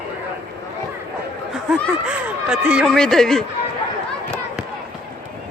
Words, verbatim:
Fatih Yomi Devi.